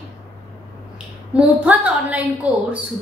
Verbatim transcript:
मोफत online course